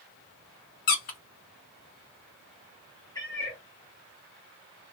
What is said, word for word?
(no speech)